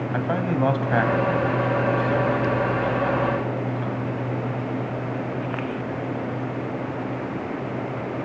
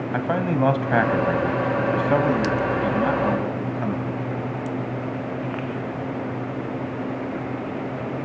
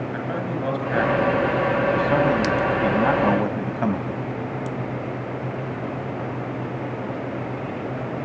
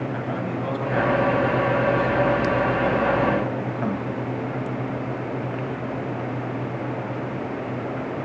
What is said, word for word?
I finally lost track of starting the map become